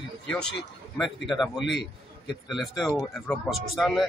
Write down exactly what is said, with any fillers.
δικαίωση μέχρι την καταβολή και του τελευταίου ευρώ που μας χρωστάνε.